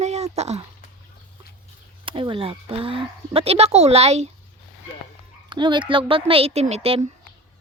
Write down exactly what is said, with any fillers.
na yata ah. Ay wala pa. Ba't iba kulay? Yung itlog ba't may itim-itim?